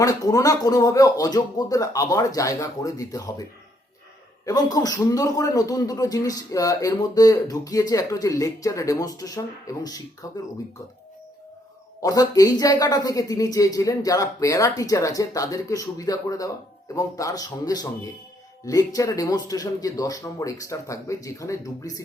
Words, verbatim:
মানে কোনো না কোনোভাবে অযোগ্যদের আবার জায়গা করে দিতে হবে। এবং খুব সুন্দর করে নতুন দুটো জিনিস এর মধ্যে ঢুকিয়েছে, একটা হচ্ছে লেকচার ডেমনস্ট্রেশন এবং শিক্ষকের অভিজ্ঞতা। অর্থাৎ এই জায়গাটা থেকে তিনি চেয়েছিলেন যারা প্যারা টিচার আছে তাদেরকে সুবিধা করে দেওয়া, এবং তার সঙ্গে সঙ্গে লেকচার ডেমনস্ট্রেশন যে দশ নম্বর এক্সট্রা থাকবে, যেখানে ডুপ্লিসিটি